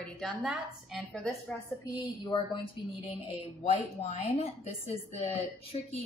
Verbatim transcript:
Already done that, and for this recipe you are going to be needing a white wine. This is the tricky